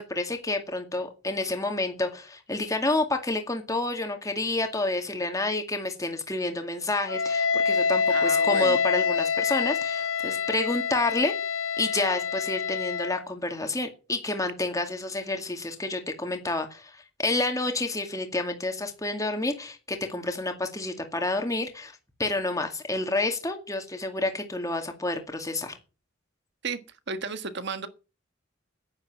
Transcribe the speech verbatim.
Parece que de pronto en ese momento él diga, no, ¿para qué le contó? Yo no quería todavía decirle a nadie que me estén escribiendo mensajes, porque eso tampoco es Ah, cómodo bueno. para algunas personas. Entonces, preguntarle y ya después ir teniendo la conversación y que mantengas esos ejercicios que yo te comentaba en la noche y si definitivamente no estás pudiendo dormir, que te compres una pastillita para dormir, pero no más. El resto, yo estoy segura que tú lo vas a poder procesar. Sí, ahorita me estoy tomando